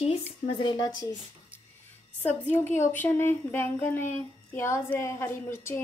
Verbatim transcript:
चीज़, mozzarella cheese. सब्जियों की option है, बैंगन है, प्याज है, हरी मिर्चें